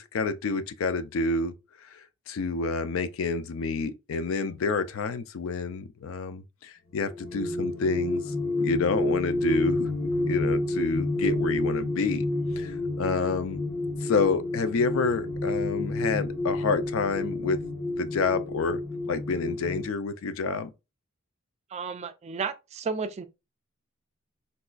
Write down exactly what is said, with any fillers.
Gotta do what you gotta do to, uh, make ends meet, and then there are times when, um, you have to do some things you don't wanna do, you know, to get where you wanna be. Um, so have you ever, um, had a hard time with the job or, like, been in danger with your job? Um, not so much in